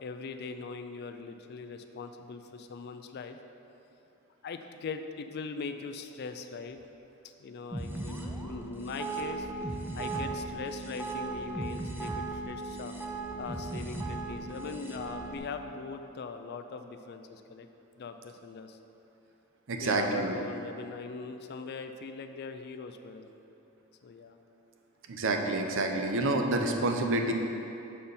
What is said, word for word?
every day knowing you are literally responsible for someone's life, I get it will make you stress, right? You know, like in, in my case, I get stressed writing emails, I get stressed uh, uh, saving pennies. I mean, uh, we have both a lot of differences, correct? Doctors and us. They are, I Exactly. mean, in some way, I feel like they are heroes for us. So yeah. Exactly, exactly. You know, the responsibility